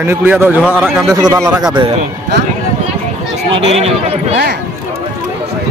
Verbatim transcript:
Ini kuliah do Johor arak kande sekolah arak kate ya.